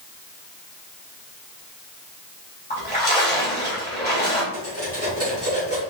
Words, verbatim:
(no speech)